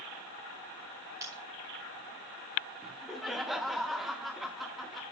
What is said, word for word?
(no speech)